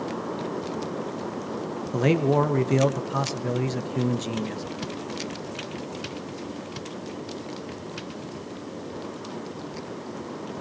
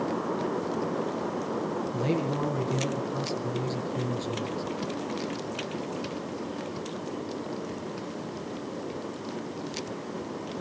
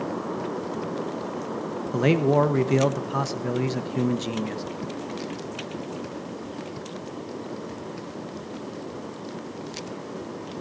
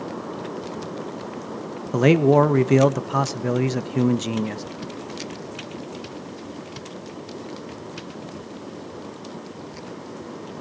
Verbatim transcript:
The late war revealed the possibilities of human genius.